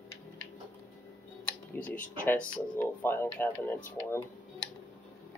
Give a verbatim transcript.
Use these chests as little file cabinets for them.